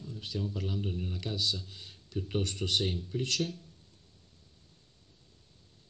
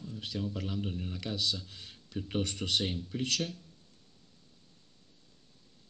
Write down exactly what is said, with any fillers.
stiamo parlando di una cassa piuttosto semplice.